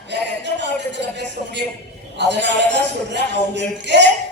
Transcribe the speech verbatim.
வேற எந்த மாவட்டத்துல பேச முடியும்? அதனாலதான் சொல்றேன், அவங்களுக்கு